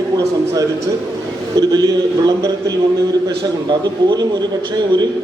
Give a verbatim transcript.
കൂടെ സംസാരിച്ച് ഒരു വലിയ വിളംബരത്തിൽ വന്ന ഒരു പെശകുണ്ട്. അതുപോലും ഒരു പക്ഷേ ഒരു